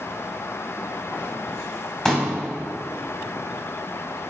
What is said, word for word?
(no speech)